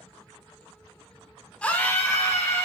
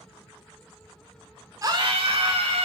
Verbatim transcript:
(no speech)